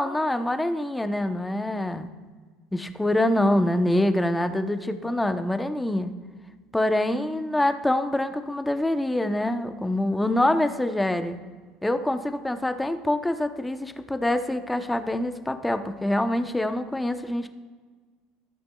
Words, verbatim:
não, é moreninha, né? Não é escura, não, não é negra, nada do tipo, não, ela é moreninha. Porém, não é tão branca como deveria, né? Como o nome sugere. Eu consigo pensar até em poucas atrizes que pudessem encaixar bem nesse papel, porque realmente eu não conheço gente